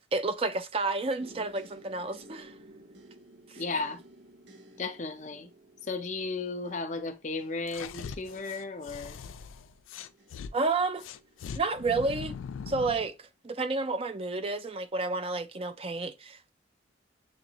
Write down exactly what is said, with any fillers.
it looked like a sky instead of like something else. Yeah, definitely. So do you have like a favorite YouTuber or? Um, not really. So like, depending on what my mood is and like what I want to like, you know, paint,